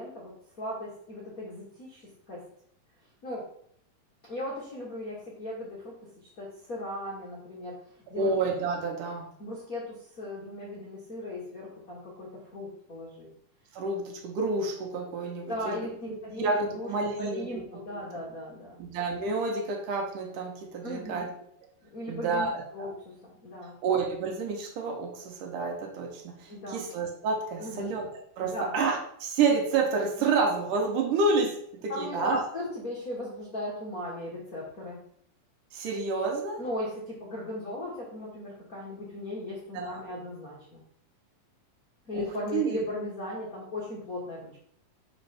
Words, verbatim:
Это вот сладость и вот эта экзотическость. Ну, я вот еще люблю, я всякие ягоды и фрукты сочетать с сырами, например. Ой, да-да-да. Брускетту с двумя видами сыра и сверху там какой-то фрукт положить. Фрукточку, грушку какую-нибудь, Да, или или нектарин, ягодку грушку, малинку, малинку. Да-да-да-да. да, мёдика капнуть, там какие-то две Мгм. капельки. Или Да. бальзамического уксуса, да. Ой, или бальзамического уксуса, да, это точно. Да. Кислое, сладкое, Мгм. солёное, просто, Да. а! Все рецепторы сразу возбуднулись и такие: А, а! что тебя еще и возбуждает умами рецепторы? Серьезно? Ну, если типа горгонзола у тя там, например, какая-нибудь, в ней есть Да. умами однозначно. Или в Ух парме или ты! пармезане, там очень плотное